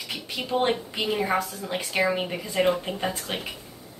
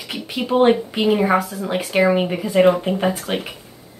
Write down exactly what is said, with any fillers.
people like being in your house doesn't like scare me because I don't think that's like